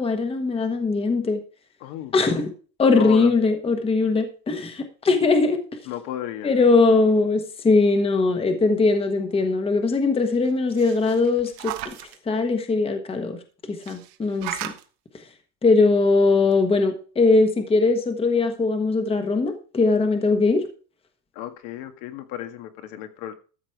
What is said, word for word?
¿Cuál era la humedad ambiente? Oh. Horrible, horrible. No podría. Pero sí, no, eh, te entiendo, te entiendo. Lo que pasa es que entre cero y menos diez grados yo quizá elegiría el calor, quizá, no lo sé. Pero bueno, eh, si quieres otro día jugamos otra ronda, que ahora me tengo que ir. Ok, ok, me parece, me parece, no hay problema.